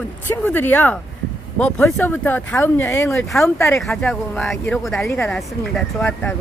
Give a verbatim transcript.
친구들이요, 뭐 벌써부터 다음 여행을 다음 달에 가자고 막 이러고 난리가 났습니다. 좋았다고.